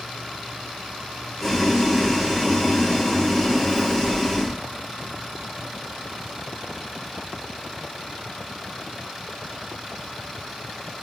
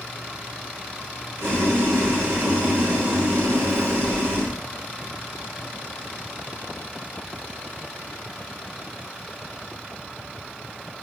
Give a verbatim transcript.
(no speech)